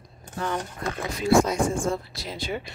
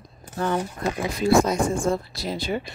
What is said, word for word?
Um, a couple of few slices of ginger.